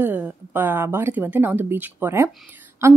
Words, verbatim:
பாரதி வந்து நான் வந்து பீச்சுக்கு போகிறேன். அங்கே